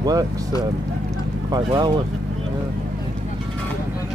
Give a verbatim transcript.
works um, quite well. Uh,